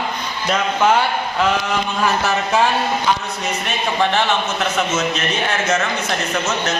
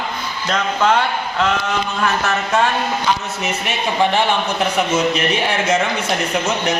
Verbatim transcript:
dapat e, menghantarkan arus listrik kepada lampu tersebut. Jadi air garam bisa disebut dengan